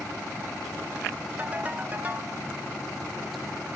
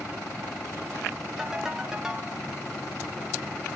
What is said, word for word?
(no speech)